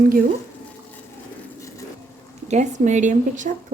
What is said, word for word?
घेऊ. गॅस मिडियमपेक्षा